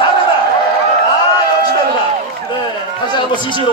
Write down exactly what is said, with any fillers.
다르다. 아, 역시 다르다. 네, 다시 한번 시시로.